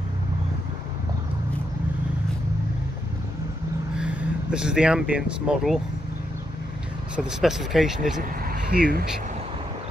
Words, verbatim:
This is the ambience model, so the specification isn't huge.